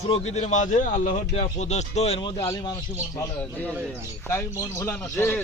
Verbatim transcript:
প্রকৃতির মাঝে আল্লাহর দেয়া প্রদত্ত, এর মধ্যে আলী মানুষের মন ভালো হয়ে যায়, তাই মন ভোলানো।